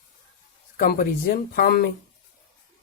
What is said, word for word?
comparison form में